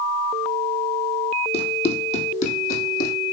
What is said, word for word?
(no speech)